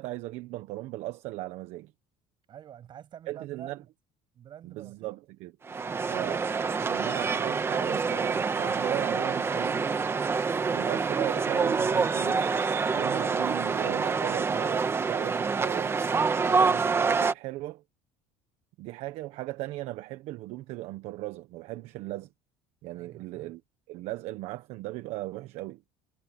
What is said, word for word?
عايز اجيب بنطلون بالقصه اللي على مزاجي. ايوه انت عايز تعمل بقى حته ان انا براند براند بناطيل. بالظبط كده. حلوه دي حاجه، وحاجه تانية انا بحب الهدوم تبقى مطرزه، ما بحبش اللزق. يعني ايوه ال- فاهم. ال- اللزق المعفن ده بيبقى وحش قوي.